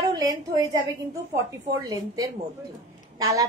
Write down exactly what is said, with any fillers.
Length হয়ে যাবে কিন্তু ফর্টি ফোর লেন্থের মধ্যে। কালার